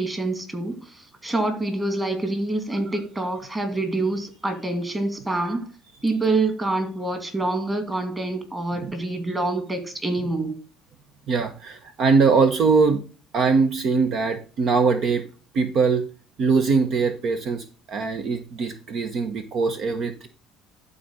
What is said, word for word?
patience too. Short videos like Reels and TikToks have reduced attention span. People can't watch longer content or read long text anymore. Yeah, and uh, also I'm seeing that nowadays people losing their patience and is decreasing because everything